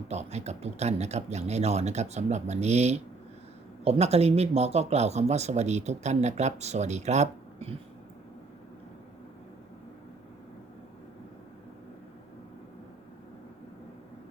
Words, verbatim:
ตอบให้กับทุกท่านนะครับอย่างแน่นอนนะครับสำหรับวันนี้ผมนักคลินมิตรหมอก็กล่าวคำว่าสวัสดีทุกท่านนะครับสวัสดีครับ